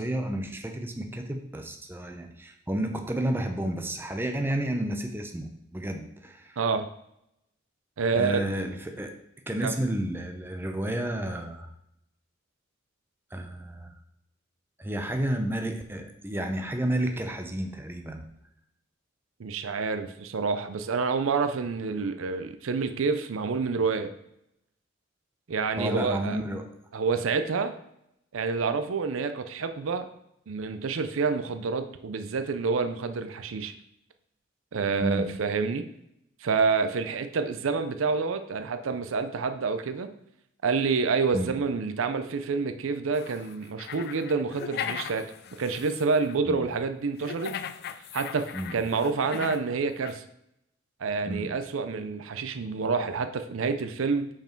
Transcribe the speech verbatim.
انا مش فاكر اسم الكاتب، بس آه، يعني هو من الكتاب اللي انا بحبهم، بس حاليا يعني انا نسيت اسمه بجد. اه. آه، آه الف... آه، كان اسم كم. ال- ال- الرواية آه هي حاجة ملك، آه، يعني حاجة ملك الحزين تقريبا. مش عارف بصراحة، بس انا اول ما اعرف ان ال- الفيلم الكيف معمول من رواية. اه يعني لا، معمول هو من رو... هو ساعتها، يعني اللي اعرفه ان هي كانت حقبة منتشر فيها المخدرات، وبالذات اللي هو المخدر الحشيش. آه، مم. فاهمني. ففي الحته الزمن بتاعه دوت، يعني حتى لما سالت حد او كده، قال لي ايوه الزمن مم. اللي اتعمل فيه فيلم الكيف ده كان مشهور جدا مخدر الحشيش ساعتها، ما كانش لسه بقى البودره والحاجات دي انتشرت. حتى كان معروف عنها ان هي كارثه، يعني مم. اسوأ من الحشيش بمراحل. حتى في نهايه الفيلم